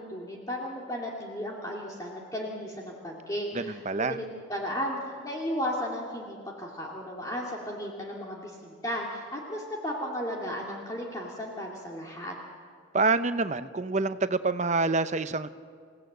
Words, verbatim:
tulid para mapanatili ang kaayusan at kalinisan ng parke. Ganun Sa pala. ganitong paraan, naiiwasan ang hindi pagkakaunawaan sa pagitan ng mga bisita at mas napapangalagaan ang kalikasan para sa lahat. Paano naman kung walang tagapamahala sa isang